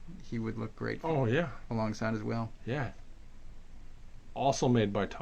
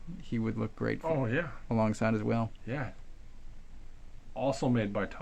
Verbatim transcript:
he would look great. Oh yeah, alongside as well. Yeah. Also made by Tom.